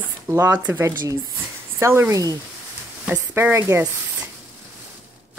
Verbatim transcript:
Lots of veggies. Celery, asparagus,